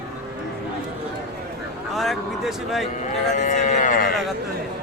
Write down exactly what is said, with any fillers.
আর এক বিদেশি ভাই টাকা দিচ্ছে লাগাতে